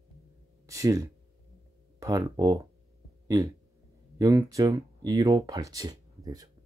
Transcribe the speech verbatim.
칠 팔 오 일 영 점 일오팔칠 되죠.